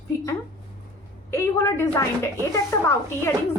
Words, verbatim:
এই হলো ডিজাইনটা। এটা একটা বাউটি ইয়ারিংস